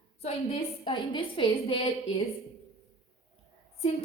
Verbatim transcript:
So in this uh, in this phase there is